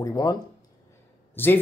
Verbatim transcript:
forty-one. Xavier